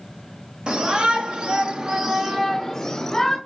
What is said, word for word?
(no speech)